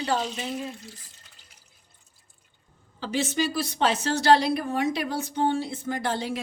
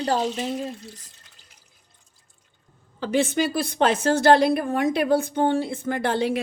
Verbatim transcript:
डाल देंगे। अब इसमें कुछ स्पाइसेस डालेंगे। वन टेबलस्पून इसमें डालेंगे